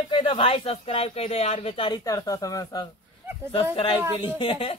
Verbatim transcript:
कह दो भाई सब्सक्राइब कर दे यार, बेचारी तरसा समय सब सब्सक्राइब के लिए।